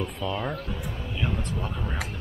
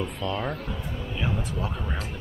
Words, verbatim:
So far, yeah, let's walk around the